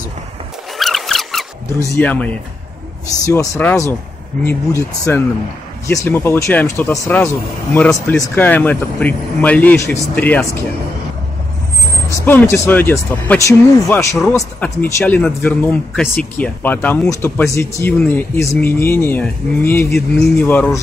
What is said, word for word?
Друзья мои, все сразу не будет ценным. Если мы получаем что-то сразу, мы расплескаем это при малейшей встряске. Вспомните свое детство. Почему ваш рост отмечали на дверном косяке? Потому что позитивные изменения не видны невооруженным.